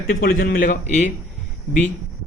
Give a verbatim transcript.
active collision मिलेगा A B